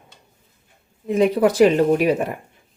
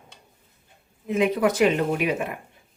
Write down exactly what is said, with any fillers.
ഇതിലേക്ക് കുറച്ച് എള്ള് കൂടി വിതറാം.